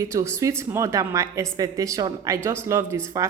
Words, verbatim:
to sweet more than my expectation. I just love this fact.